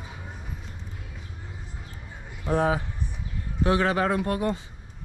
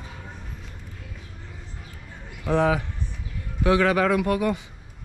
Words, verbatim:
Hola, ¿puedo grabar un poco?